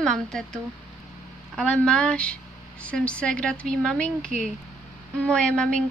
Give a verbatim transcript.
Mám tetu. Ale máš, jsem ségra tvý maminky. Moje maminka